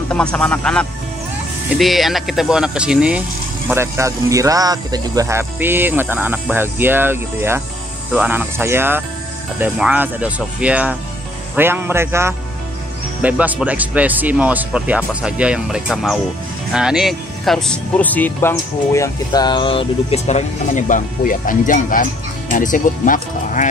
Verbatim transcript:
teman sama anak-anak. Jadi enak kita bawa anak ke sini, mereka gembira, kita juga happy, ngeliat anak-anak bahagia gitu ya. Tuh anak-anak saya, ada Muaz, ada Sofia, riang mereka, bebas berekspresi mau seperti apa saja yang mereka mau. Nah ini kursi bangku yang kita duduki sekarang ini namanya bangku ya, panjang kan. Nah disebut maq'ad.